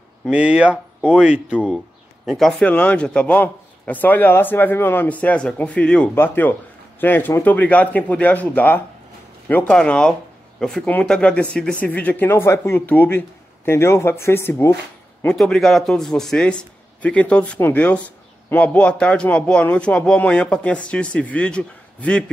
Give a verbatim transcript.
seis oito. Em Cafelândia, tá bom? É só olhar lá, você vai ver meu nome, César. Conferiu, bateu. Gente, muito obrigado quem puder ajudar meu canal. Eu fico muito agradecido. Esse vídeo aqui não vai pro YouTube, entendeu? Vai pro Facebook. Muito obrigado a todos vocês. Fiquem todos com Deus. Uma boa tarde, uma boa noite, uma boa manhã para quem assistiu esse vídeo. V I P.